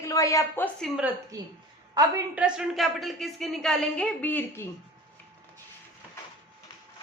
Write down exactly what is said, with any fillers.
निकलवाई आपको सिमरत की। अब इंटरेस्ट ऑन कैपिटल किसकी निकालेंगे? वीर की।